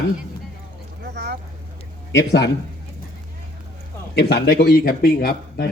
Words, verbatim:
เอฟสันเอฟสันได้เก้าอี้แคมปิ้งครับ